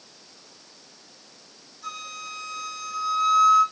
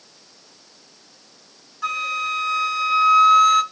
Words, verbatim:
(no speech)